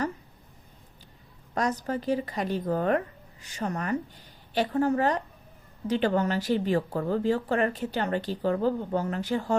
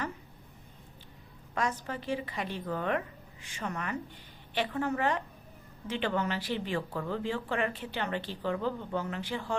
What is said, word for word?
পাঁচ ভাগের খালি ঘর সমান। এখন আমরা দুইটা ভগ্নাংশের বিয়োগ করব। বিয়োগ করার ক্ষেত্রে আমরা কি করব, ভগ্নাংশের হর